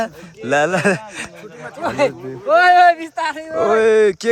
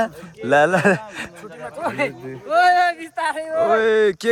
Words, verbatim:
ला ला ओए ओए विस्तारै ओए